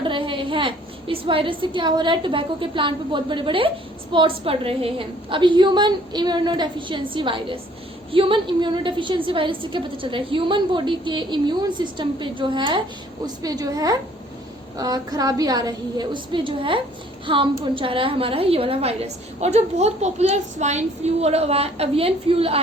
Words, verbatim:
रहे हैं। इस वायरस से क्या हो रहा है, टोबैको के प्लांट पे बहुत बड़े बड़े स्पॉट्स पड़ रहे हैं। अभी human immunodeficiency virus, human immunodeficiency virus से क्या पता चल रहा है, ह्यूमन बॉडी के इम्यून सिस्टम पे जो है उस पे जो है खराबी आ रही है, उसमें जो है हार्म पहुंचा रहा है हमारा ये वाला वायरस। और जो बहुत पॉपुलर स्वाइन फ्लू और एवियन फ्लू